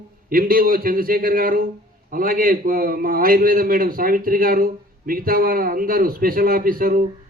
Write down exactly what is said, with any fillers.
MDO Chandrasekhar గారు, అలాగే మా ఆయుర్వేద మేడం సావిత్రి గారు, మిగతా అందరూ స్పెషల్ ఆఫీసరు